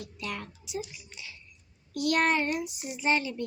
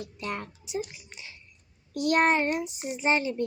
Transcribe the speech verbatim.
yaptık. Yarın sizlerle birlikte